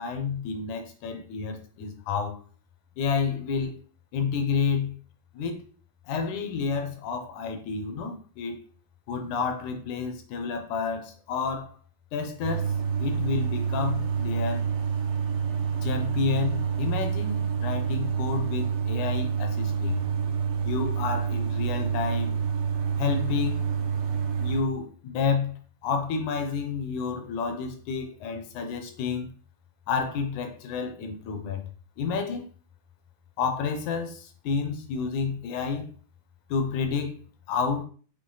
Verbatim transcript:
behind the next ten years is how A I will integrate with every layers of I T, you know. It would not replace developers or testers, it will become their champion. Imagine writing code with A I assisting. You are in real time helping you depth, optimizing your logistic and suggesting architectural improvement. Imagine operations teams using A I to predict outage